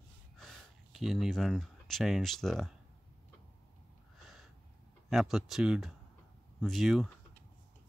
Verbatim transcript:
You can even change the amplitude view